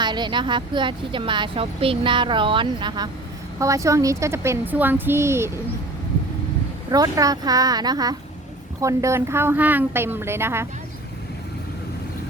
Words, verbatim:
เลยนะคะเพื่อที่จะมาช้อปปิ้งหน้าร้อนนะคะเพราะว่าช่วงนี้ก็จะเป็นช่วงที่ลดราคานะคะคนเดินเข้าห้างเต็มเลยนะคะ